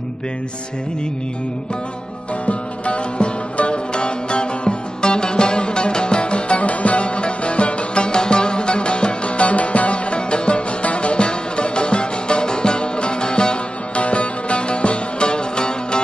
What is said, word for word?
Ben seninim.